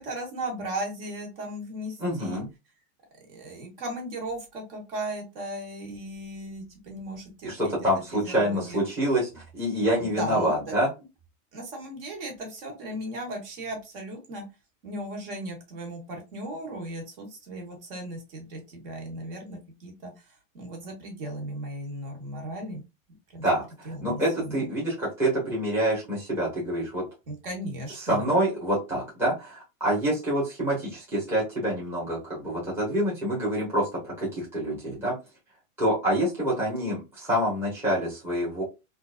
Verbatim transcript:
Это разнообразие там внести, Мгм. э, и командировка какая-то, и типа не может И что-то терпеть там это случайно физиология. случилось, и и я не Да, виноват, да. да? На самом деле это все для меня вообще абсолютно неуважение к твоему партнеру и отсутствие его ценностей для тебя, и, наверное, какие-то, ну, вот за пределами моей норм морали, прям за Так, но пределами это ты сильно. видишь, как ты это примеряешь на себя. Ты говоришь: "Вот М, со конечно. мной вот так", да? А если вот схематически, если от тебя немного как бы вот отодвинуть, и мы говорим просто про каких-то людей, да, то, а если вот они в самом начале своего